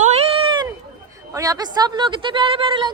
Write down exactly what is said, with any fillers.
और यहाँ पे सब लोग इतने प्यारे प्यारे लग